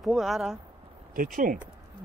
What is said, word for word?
보면 알아. 대충